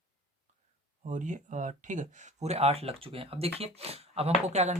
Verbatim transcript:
और ये ठीक है, पूरे आठ लग चुके हैं। अब देखिए अब हमको क्या करना